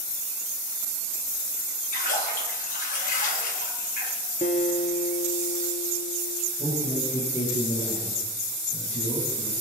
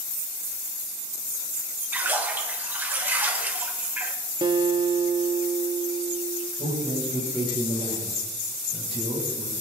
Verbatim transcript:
Okay,